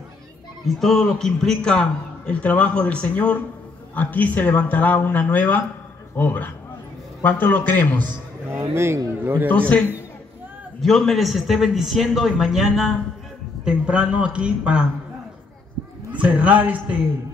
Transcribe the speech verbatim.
y todo lo que implica el trabajo del Señor, aquí se levantará una nueva obra. ¿Cuánto lo creemos? Amén. Gloria Entonces, a Dios. Dios me les esté bendiciendo, y mañana temprano aquí para cerrar este